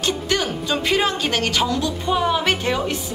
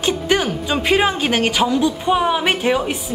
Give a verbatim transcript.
킷 등 좀 필요한 기능이 전부 포함이 되어 있습니다.